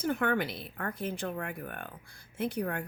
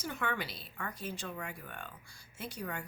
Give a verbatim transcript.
in harmony. Archangel Raguel. Thank you, Raguel.